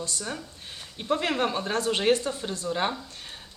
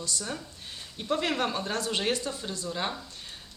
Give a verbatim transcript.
włosy. I powiem Wam od razu, że jest to fryzura,